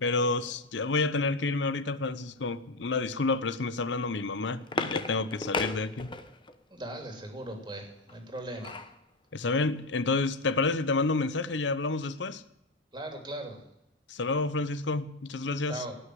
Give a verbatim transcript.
Pero s- ya voy a tener que irme ahorita, Francisco. Una disculpa, pero es que me está hablando mi mamá y ya tengo que salir de aquí. Dale, seguro, pues, no hay problema. ¿Está bien? Entonces, ¿te parece si te mando un mensaje y ya hablamos después? Claro, claro. Hasta luego, Francisco. Muchas gracias. Chao.